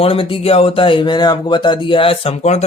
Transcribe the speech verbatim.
त्रिकोणमिति क्या होता है मैंने आपको बता दिया है। समकोण